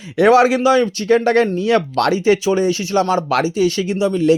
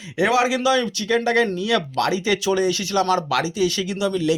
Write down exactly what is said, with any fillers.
এবার কিন্তু আমি চিকেনটাকে নিয়ে বাড়িতে চলে এসেছিলাম, আর বাড়িতে এসে কিন্তু আমি